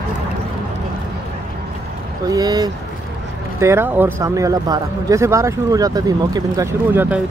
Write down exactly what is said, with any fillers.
तो ये तेरह और सामने वाला बारह, जैसे बारह शुरू हो जाता है तो मौके बिन का शुरू हो जाता है।